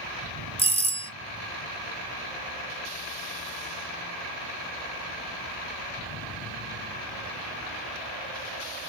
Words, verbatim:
(no speech)